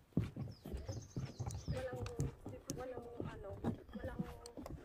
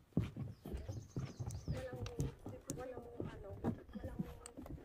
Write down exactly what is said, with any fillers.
walang, walang ano, walang